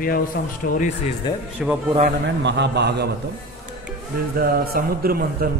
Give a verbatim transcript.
We have some stories is there, Shiva Puranam and Mahabhagavatam. This is the Samudra Manthan